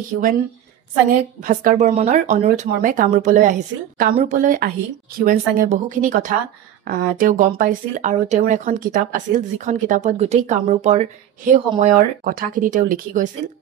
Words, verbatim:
Hiuen চাঙে Bhaskar বৰ্মনৰ অনুৰোধ মৰ্মে কামৰূপলৈ আহিছিল। কামৰূপলৈ আহি হিউৱেন চাঙে বহুখিনি কথা তেওঁ গম পাইছিল আৰু তেওঁৰ এখন কিতাপ আছিল, যিখন কিতাপত গোটেই কামৰূপৰ সেই সময়ৰ কথাখিনি তেওঁ লিখি গৈছিল।